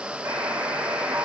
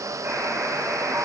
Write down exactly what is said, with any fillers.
(no speech)